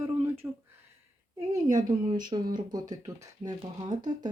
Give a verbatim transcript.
подаруночок. І я думаю, що роботи тут небагато.